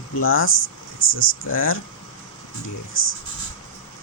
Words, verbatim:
Plus x square dx.